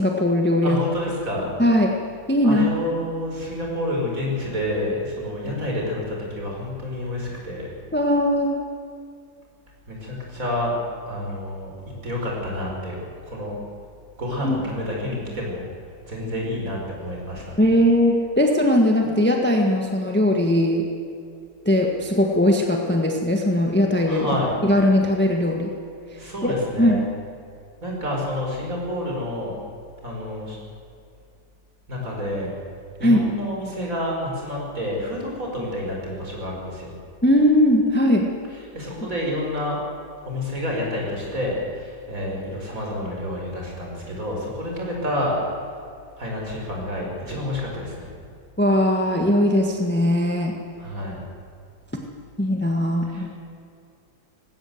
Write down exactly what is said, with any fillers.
シンガポール料理あ、屋。本当ですか。はい。いいあれな。をシンガポールの現地で、その屋台で食べた時は本当に美味しくて、わー、めちゃくちゃ、あの、行ってよかったなって、このご飯のためだけに来ても全然いいなって思いましたえね。ー、レストランじゃなくて屋台のその料理ですごく美味しかったんですね。その屋台ではい。気軽に食べる料理。そうでえ、すね。うん。なんかそのシンガポールの、あの、し中で、いろんはい。なお店が集まって、フードコートみたいになってる場所があるんですよ。うーん、はい。で、そこでいろんなお店が屋台として、えー、いろ様々な料理を出してたんですけど、そこで食べたハイナンチーファンが一番美味しかったですね。わー、良いですね。はい。いいな